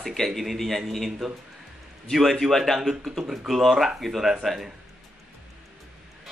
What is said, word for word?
Asik kayak gini dinyanyiin tuh, jiwa-jiwa dangdutku tuh bergelorak gitu rasanya.